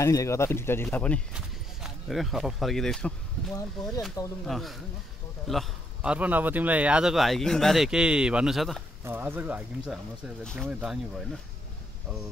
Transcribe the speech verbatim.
पानीले गर्दा ढिला ढिला पनि अब फर्किँदैछौँ ल अर्पण अब तिमीलाई आजको हाइकिङ बारे केही भन्नु छ त? आजको हाइकिङ चाहिँ हाम्रो चाहिँ एकदमै दामी भयो होइन। अब